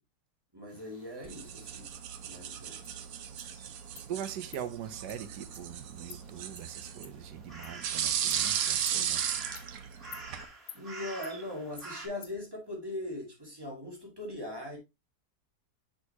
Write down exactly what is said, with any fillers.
Mas aí era isso. Tu vai assistir alguma série, tipo, no YouTube, essas coisas de demais, quando é criança, ou não? Não, não, assisti às vezes pra poder, tipo assim, alguns tutoriais.